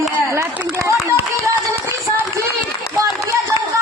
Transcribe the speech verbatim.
clapping, clapping.